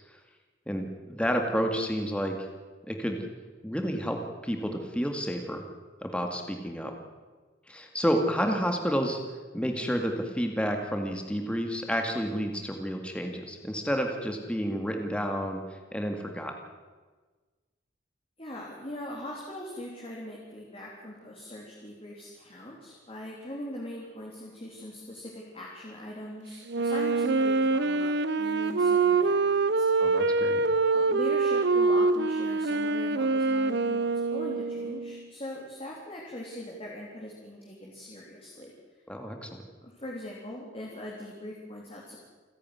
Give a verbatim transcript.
And that approach seems like it could really help people to feel safer about speaking up. So, how do hospitals make sure that the feedback from these debriefs actually leads to real changes instead of just being written down and then forgotten? Yeah, you know, hospitals do try to make feedback from post surge debriefs count by turning the main points into some specific action items, assigning somebody to follow up, and then setting deadlines. Oh, that's great. Uh, leadership will often share a summary of what was learned and what's going to change, so staff can actually see that their input is being taken seriously. Oh, excellent. For example, if a debrief points out